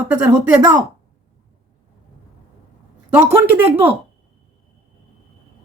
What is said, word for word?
অত্যাচার হতে দাও, তখন কি দেখবো?